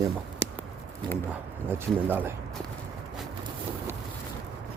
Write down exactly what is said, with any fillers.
Nie ma. Dobra, lecimy dalej.